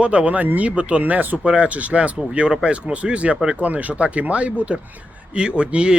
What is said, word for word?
Угода, вона нібито не суперечить членству в Європейському Союзі. Я переконаний, що так і має бути. І однією